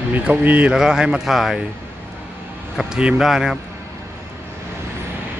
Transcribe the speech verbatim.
มีเก้าอี้แล้วก็ให้มาถ่ายกับทีมได้นะครับ